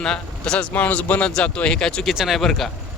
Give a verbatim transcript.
ना तसाच माणूस बनत जातो हे काय चुकीचं नाही बरं का.